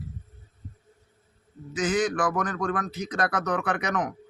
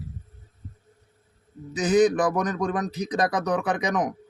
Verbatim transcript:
দেহে লবণের পরিমাণ ঠিক রাখা দরকার কেন?